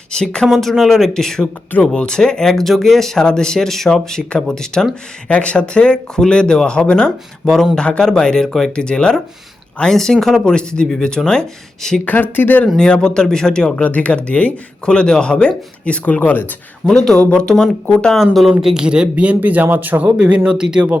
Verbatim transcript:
শিক্ষা মন্ত্রণালয়ের একটি সূত্র বলছে, একযোগে সারা দেশের সব শিক্ষা প্রতিষ্ঠান একসাথে খুলে দেওয়া হবে না, বরং ঢাকার বাইরের কয়েকটি জেলার আইনশৃঙ্খলা পরিস্থিতি বিবেচনায় শিক্ষার্থীদের নিরাপত্তার বিষয়টি অগ্রাধিকার দিয়েই খুলে দেওয়া হবে স্কুল কলেজ। মূলত বর্তমান কোটা আন্দোলনকে ঘিরে বিএনপি জামাত সহ বিভিন্ন তৃতীয়